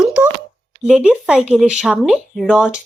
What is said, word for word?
তো লেডিস সাইকেলের সামনে রড